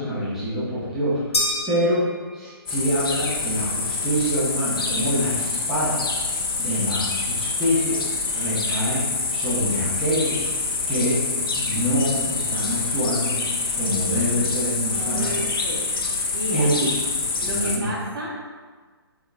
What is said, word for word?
habría sido por Dios, pero sí habla de la justicia humana, como la espada de la justicia recae sobre aquellos que no están actuando como debe ser. Lo que pasa